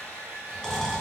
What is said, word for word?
(no speech)